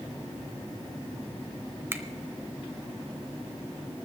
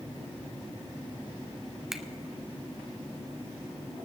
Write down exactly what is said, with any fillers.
(no speech)